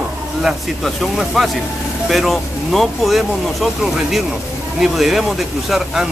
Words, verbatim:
La situación no es fácil, pero no podemos nosotros rendirnos, ni debemos de cruzar